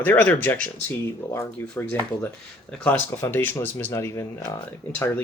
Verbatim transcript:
There are other objections. He will argue, for example, that classical foundationalism is not even uh, entirely